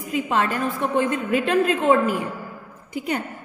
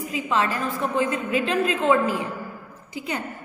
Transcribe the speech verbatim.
History part है ना उसका कोई भी रिटन रिकॉर्ड नहीं है, ठीक है।